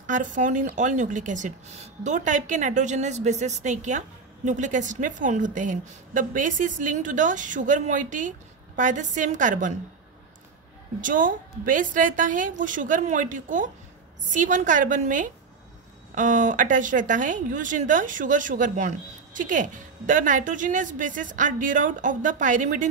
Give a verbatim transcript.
Are found in all nucleic acid. दो type के nitrogenous bases ने क्या न्यूक्लिक एसिड में फाउंड होते हैं। The base is link to the sugar moiety by the same carbon. जो बेस रहता है वो शुगर मोइटी को सी वन कार्बन में अटैच uh, रहता है, used in the sugar sugar bond. ठीक है। The nitrogenous bases are derived of the pyrimidine